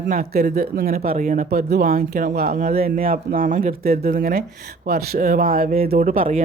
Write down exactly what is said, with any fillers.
ാക്കരുത് എന്നിങ്ങനെ പറയുകയാണ്. അപ്പോൾ ഇത് വാങ്ങിക്കണം, വാങ്ങാതെ തന്നെ നാണം കെടുത്തരുത് എന്നിങ്ങനെ വർഷ വേദോട് പറയുകയാണ്.